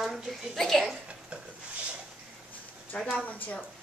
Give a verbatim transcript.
Look it. I got one too.